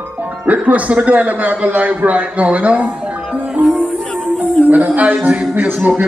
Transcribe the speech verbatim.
Request to the girl that we are going live right now, you know? When the I G Facebook,